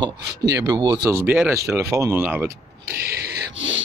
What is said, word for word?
nie było co zbierać telefonu nawet.